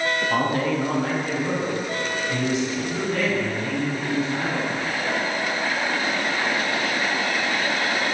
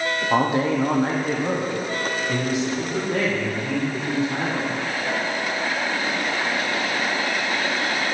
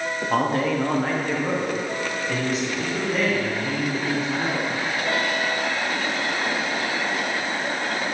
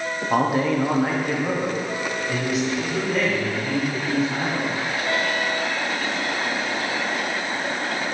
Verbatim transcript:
All day and all night they rode. It was the blue heron that came to the king's highway.